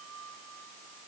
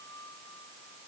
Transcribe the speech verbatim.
(no speech)